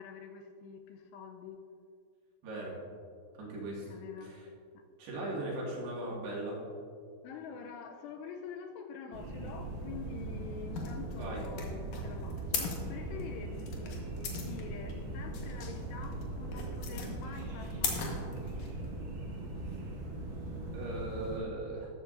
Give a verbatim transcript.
per avere questi più soldi Vero, anche che questo. aveva. Eh. Ce l'hai o te ne faccio una bella? Allora, sono curiosa della tua, però no, ce l'ho, quindi Vai. intanto te la faccio. Preferiresti dire sempre la verità o non poter mai far falso? Eh,